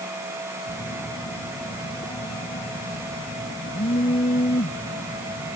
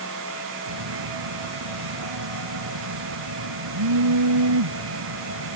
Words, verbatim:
(no speech)